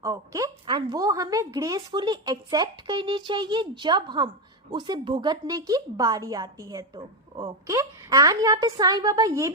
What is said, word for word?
Okay okay? And वो हमें gracefully accept करनी चाहिए जब हम उसे भुगतने की बारी आती है तो ओके okay? एंड यहाँ पे साईं बाबा ये